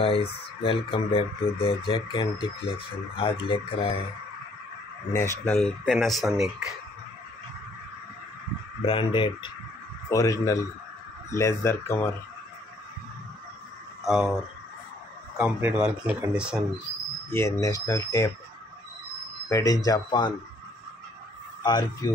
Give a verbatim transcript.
Guys welcome back to the Jack and T collection. आज लेकर आए national Panasonic branded original laser cover और complete working condition. ये national tape made in Japan are Q